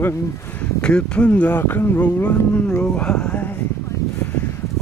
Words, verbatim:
Keep on rock and roll and roll high.